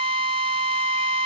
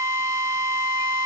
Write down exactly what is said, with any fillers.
(no speech)